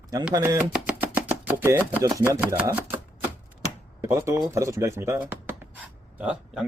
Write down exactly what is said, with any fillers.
양파는 곱게 다져주시면 됩니다. 버섯도 다져서 준비하겠습니다. 자, 양